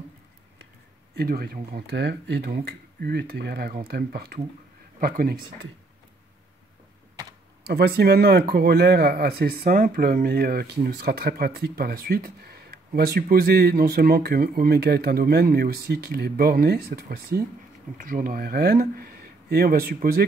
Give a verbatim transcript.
et de rayon grand R, et donc U est égal à grand M partout par connexité. Voici maintenant un corollaire assez simple, mais euh, qui nous sera très pratique par la suite. On va supposer non seulement que oméga est un domaine, mais aussi qu'il est borné cette fois-ci, donc toujours dans Rn. Et on va supposer